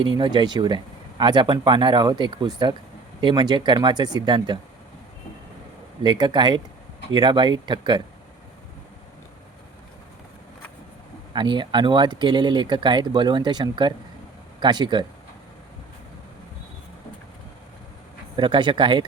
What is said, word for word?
No जय शिवराय. आज आपण पाहणार आहोत एक पुस्तक, ते म्हणजे कर्माचा सिद्धांत. लेखक आहेत हिराबाई ठक्कर आणि अनुवाद केलेले लेखक आहेत बलवंत शंकर काशीकर. प्रकाशक आहेत